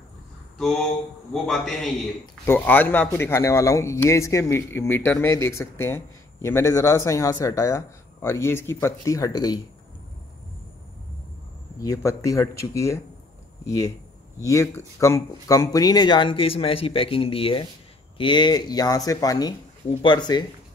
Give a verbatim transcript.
तो वो बातें हैं ये। तो आज मैं आपको दिखाने वाला हूँ, ये इसके मीटर में देख सकते हैं, ये मैंने ज़रा सा यहाँ से हटाया और ये इसकी पत्ती हट गई, ये पत्ती हट चुकी है। ये ये कम कंपनी ने जान के इसमें ऐसी पैकिंग दी है कि ये यहाँ से पानी ऊपर से